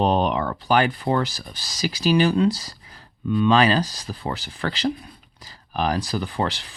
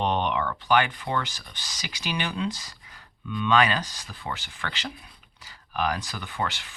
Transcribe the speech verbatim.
our applied force of sixty newtons minus the force of friction. Uh, and so the force